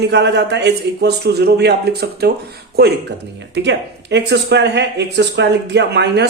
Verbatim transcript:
निकाला जाता है, एच इक्वल्स टू जीरो भी आप लिख सकते हो, कोई दिक्कत नहीं है। ठीक है, एक्स स्क्वायर है, एक्स स्क्वायर लिख दिया, माइनस